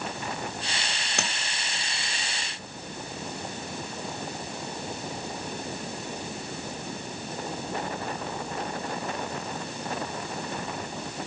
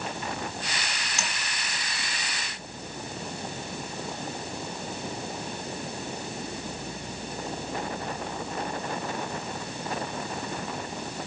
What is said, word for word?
(no speech)